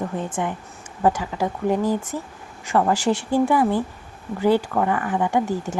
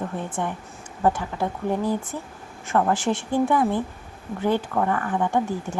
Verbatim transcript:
হয়ে যায়। বা ঢাকাটা খুলে নিয়েছি। সবার শেষে কিন্তু আমি গ্রেট করা আদাটা দিয়ে দিলাম।